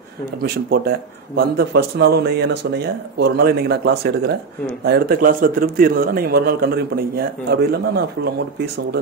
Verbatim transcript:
Admission போட்டேன். வந்த first நாளும் நீங்கள் என்ன சொன்னீங்க, ஒரு நாள் இன்னைக்கு நான் கிளாஸ் எடுக்கிறேன், நான் எடுத்த கிளாஸில் திருப்தி இருந்ததுன்னா நீங்கள் மறுநாள் கண்டினியூ பண்ணிக்கிங்க, அப்படி இல்லைன்னா நான் ஃபுல் அமௌண்ட் ஃபீஸும் கூட